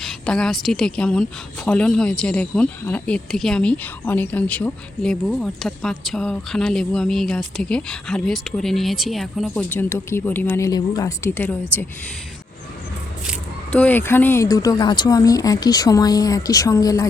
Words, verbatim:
তা গাছটিতে কেমন ফলন হয়েছে দেখুন। আর এর থেকে আমি অনেকাংশ লেবু অর্থাৎ পাঁচ ছখানা লেবু আমি এই গাছ থেকে হারভেস্ট করে নিয়েছি। এখনও পর্যন্ত কি পরিমাণে লেবু গাছটিতে রয়েছে। তো এখানে এই দুটো গাছও আমি একই সময়ে একই সঙ্গে